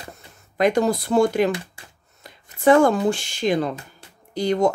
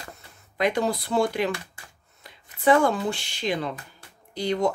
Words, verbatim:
Поэтому смотрим в целом мужчину и его